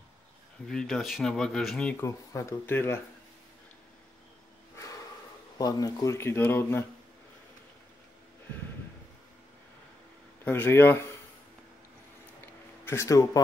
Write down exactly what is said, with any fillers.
Widać na bagażniku, a to tyle. Ładne kurki dorodne. Także ja przez te upały